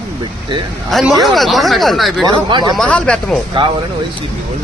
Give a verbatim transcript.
పెడితే మహాల్ పెట్టము కావాలని వైసీపీ